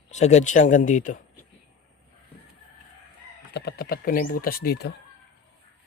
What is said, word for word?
Sagad siya hanggang dito. Tapat-tapat ko na yung butas dito.